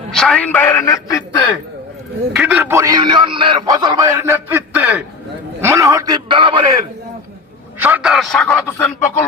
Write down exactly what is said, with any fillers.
শাহিন ভাইয়ের নেতৃত্বে, খিদিরপুর ইউনিয়নের ফজল ভাইয়ের নেতৃত্বে, মনোহরদ্বীপ বেলাবারের সর্দার সাখাওয়াত হোসেন বকুল